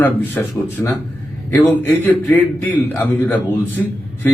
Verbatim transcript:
বিশ্বাস করছে না। এবং এই যে ট্রেড ডিল আমি যেটা বলছি